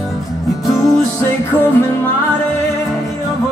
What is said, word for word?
E tu sei come il mare.